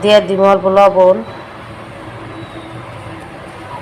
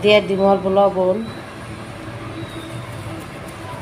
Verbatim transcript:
দিয়ে দিব অল্প লবণ,